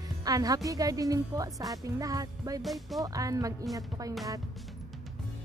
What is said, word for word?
And happy gardening po sa ating lahat. Bye-bye po and mag-ingat po kayong lahat.